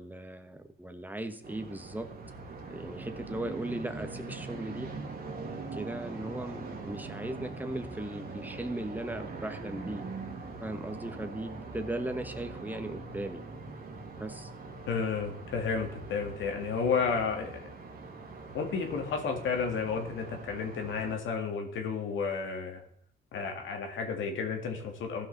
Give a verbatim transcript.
والّا والّا عايز إيه بالضبط؟ يعني حتّة اللي هو يقول لي لأ سيب الشغل دي كده إن هو مش عايزني أكمّل في ال في الحلم اللي أنا باحلم بيه، فاهم قصدي؟ فدي ده ده اللي أنا شايفه يعني قدّامي، بس. إمم، فهمت، فهمت، يعني هو ممكن يكون حصل فعلًا زي ما قُلت إن أنت اتكلمت معاه مثلًا وقُلت له آآ على حاجة زي كده إن أنت مش مبسوط أوي